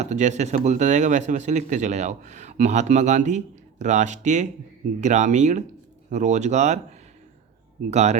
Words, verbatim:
तो जैसे जैसे बोलता जाएगा वैसे वैसे लिखते चले जाओ। महात्मा गांधी राष्ट्रीय ग्रामीण रोजगार गारंटी